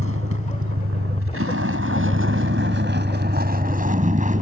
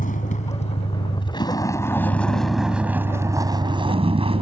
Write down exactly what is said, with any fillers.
(no speech)